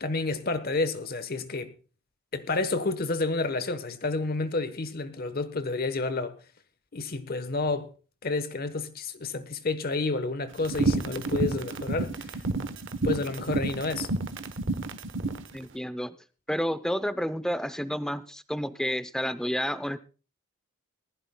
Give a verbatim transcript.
también es parte de eso. O sea, si es que eh, para eso justo estás en una relación, o sea, si estás en un momento difícil entre los dos, pues deberías llevarlo. Y si pues no crees que no estás satis- satisfecho ahí o alguna cosa y si no lo puedes mejorar, pues a lo mejor ahí no es. Entiendo. Pero tengo otra pregunta haciendo más como que escalando ya.